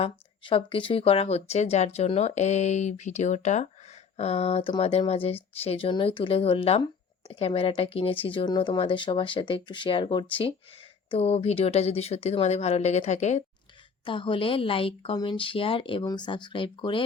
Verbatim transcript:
সব কিছুই করা হচ্ছে, যার জন্য এই ভিডিওটা তোমাদের মাঝে সেই জন্যই তুলে ধরলাম। ক্যামেরাটা কিনেছি জন্য তোমাদের সবার সাথে একটু শেয়ার করছি। তো ভিডিওটা যদি সত্যি তোমাদের ভালো লেগে থাকে তাহলে লাইক, কমেন্ট, শেয়ার এবং সাবস্ক্রাইব করে